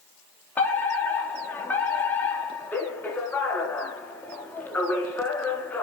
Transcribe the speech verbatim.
Away further.